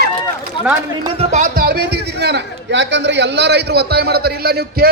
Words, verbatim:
ನಾನು ನಿನ್ನಿಂದ ಬಾ ತಾಳ್ಮೆ ತೆಗೆದಿದ್ದೀನಿ. ಯಾಕಂದ್ರೆ ಎಲ್ಲಾ ರೈತರು ಒತ್ತಾಯ ಮಾಡ್ತಾರೆ, ಇಲ್ಲ ನೀವು